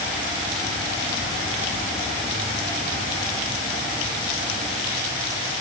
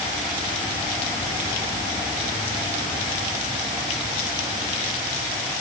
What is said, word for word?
(no speech)